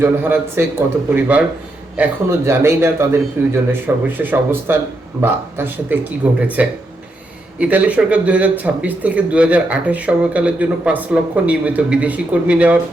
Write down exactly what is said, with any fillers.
জন হারাচ্ছে কত পরিবার এখনো জানেই না তাদের প্রিয়জনের সর্বশেষ অবস্থান বা তার সাথে কি ঘটেছে। ইতালি সরকার দুই হাজার ছাব্বিশ থেকে দুই হাজার আঠাশ সময়কালের জন্য পাঁচ লক্ষ নিয়মিত বিদেশি কর্মী নেওয়ার